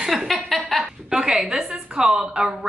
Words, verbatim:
Okay, this is called a